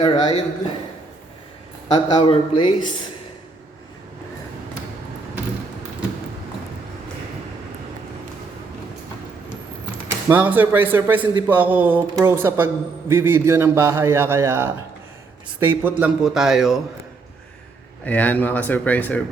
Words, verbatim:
arrived at our place. Mga ka-surprise, surprise, hindi po ako pro sa pag-video ng bahay, kaya stay put lang po tayo. Ayan, mga ka-surprise, surprise.